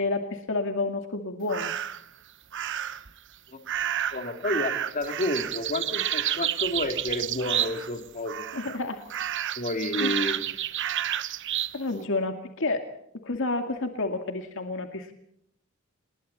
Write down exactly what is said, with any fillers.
la pistola aveva uno scopo buono. No, poi la pensata contro, quanto, quanto può essere buono questo coso? Poi... Ragiona, perché cosa, cosa provoca, diciamo, una pistola?